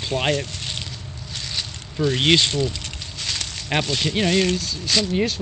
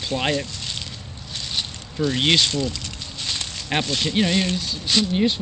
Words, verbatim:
apply it for a useful application. You know, use something useful.